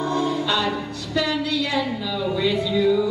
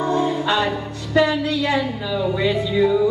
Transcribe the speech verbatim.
I'd spend Vienna with you.